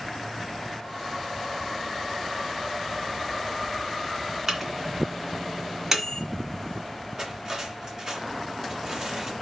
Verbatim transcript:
(no speech)